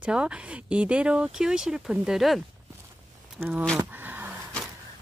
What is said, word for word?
그쵸? 이대로 키우실 분들은 어,